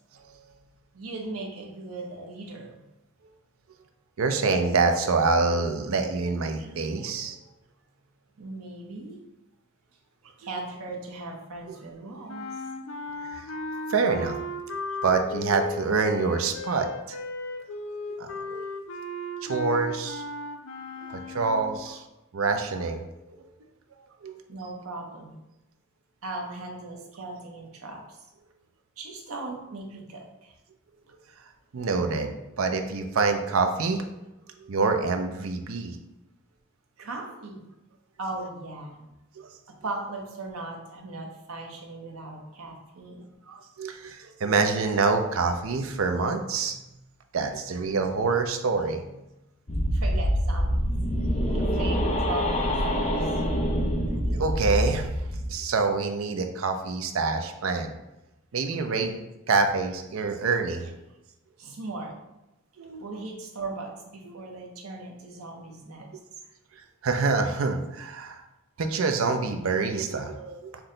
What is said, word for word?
You'd make a good leader. You're saying that, so I'll let you in my days. Maybe. Can't hurt to have friends with walls. Fair enough. But you have to earn your spot. Chores, patrols, rationing. No problem. I'll handle scouting and traps. Just don't make me cook. Noted. But if you find coffee, you're M V P. Coffee. Oh, yeah. Apocalypse or not, I'm not functioning without caffeine. Imagine no coffee for months. That's the real horror story. Forget zombies. Cafe twelve hours. Okay, so we need a coffee stash plan. Maybe rate cafes ear- early. Smart. We'll hit Starbucks before they turn into zombies next. Picture a zombie barista.